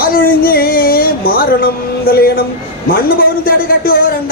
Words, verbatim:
മാരണം തലയണം മണ്ണ് പോകുന്ന തടി കട്ടുപോരണ്ട